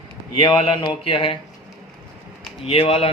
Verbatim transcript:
ये वाला नोकिया है, ये वाला